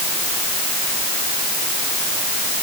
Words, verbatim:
(no speech)